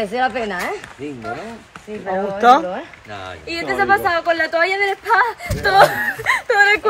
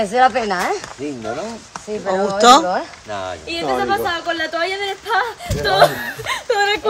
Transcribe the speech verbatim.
Será pena, ¿eh? Sí, ¿no? Sí, ¿te gustó? No, y entonces ha pasado con la toalla del spa, todo, todo el